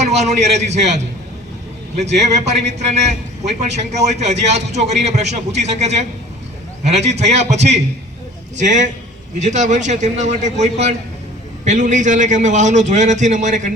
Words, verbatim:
વાહનોની હરાજી છે આજે, એટલે જે વેપારી મિત્રને કોઈ પણ શંકા હોય તે હજી હાથ ઊંચો કરીને પ્રશ્ન પૂછી શકે છે. હરાજી થયા પછી જે વિજેતા બનશે તેમના માટે કોઈ પણ પેલું નહીં ચાલે કે અમે વાહનો જોયા નથી ને અમારે